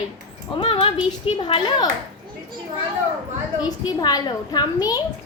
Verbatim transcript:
ও মা বৃষ্টি ভালো, বৃষ্টি ভালো, বৃষ্টি ভালো। ঠাম্মি